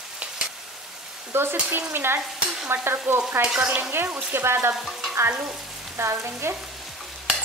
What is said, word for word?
दो से तीन मिनट मटर को फ्राई कर लेंगे। उसके बाद अब आलू डाल देंगे।